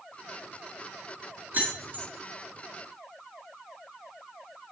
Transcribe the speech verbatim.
(no speech)